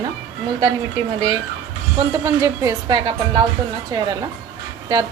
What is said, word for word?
ना मुलतानी मिट्टीमध्ये कोणतं पण जे फेस पॅक आपण लावतो ना चेहऱ्याला त्यात